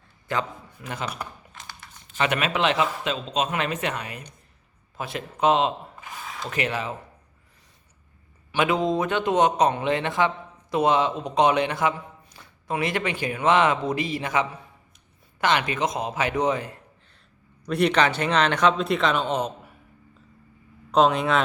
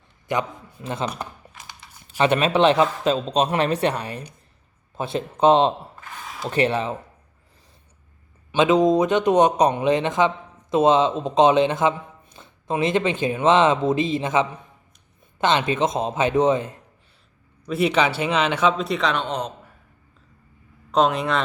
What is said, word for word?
จับนะครับอาจจะไม่เป็นไรครับแต่อุปกรณ์ข้างในไม่เสียหายพอเช็คก็โอเคแล้วมาดูเจ้าตัวกล่องเลยนะครับตัวอุปกรณ์เลยนะครับตรงนี้จะเป็นเขียนว่าบูดี้นะครับถ้าอ่านผิดก็ขออภัยด้วยวิธีการใช้งานนะครับวิธีการเอาออกก็ง่ายๆ